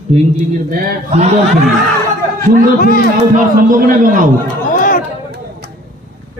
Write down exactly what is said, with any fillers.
twinkling এর bat সুন্দর fielding সুন্দর ফিল্ডিং আউট হওয়ার সম্ভাবনা এবং আউট